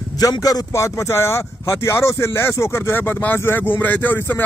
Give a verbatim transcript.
जमकर उत्पात मचाया। हथियारों से लैस होकर जो है बदमाश जो है घूम रहे थे और इस समय